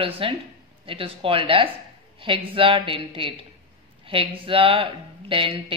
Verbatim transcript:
present, it is called as hexadentate. Hexadentate.